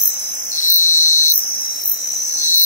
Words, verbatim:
(no speech)